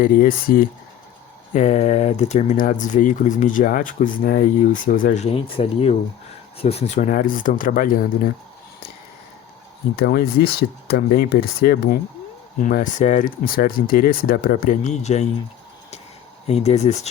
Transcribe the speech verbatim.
interesse é, determinados veículos midiáticos, né, e os seus agentes ali, os seus funcionários estão trabalhando, né. Então existe também, percebo, uma série, um certo interesse da própria mídia em, em desestimar